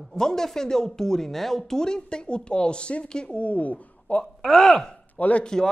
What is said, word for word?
Vamos defender o Touring, né? O Touring tem... O, ó, o Civic, o... Ó, ah! Olha aqui, ó.